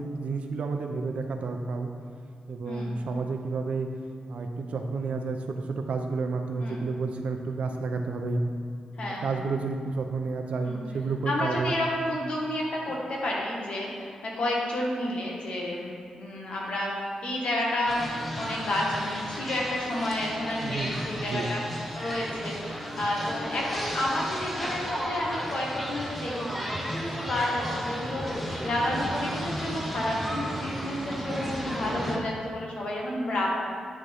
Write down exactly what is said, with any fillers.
জিনিসগুলো আমাদের ভেবে দেখা দরকার এবং সমাজে কীভাবে একটু যত্ন নেওয়া যায় ছোটো ছোটো কাজগুলোর মাধ্যমে, যেগুলো বলছিলাম একটু গাছ লাগাতে হবে, কাজগুলো যদি একটু যত্ন নেওয়া যায় সেগুলো করতে আমরা যদি হবে। এরকম উদ্যোগ নিয়ে একটা করতে পারি যে কয়েকজন মিলে যে উম, আমরা এই জায়গাটা অনেক গাছ ছিল একটা সময়, এখন আর নেই, সেই জায়গাটা রয়েছে। আর এখন আমাদের এখানে তো আমি কয়েকজন দেখি কিছু গাছ লাগানো পরিবেশের জন্য খারাপ, কিন্তু ভালো হয়ে যাচ্ছে বলে সবাই এখন